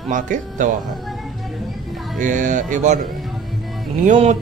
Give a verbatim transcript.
মাকে দেওয়া হয়। এবার নিয়ম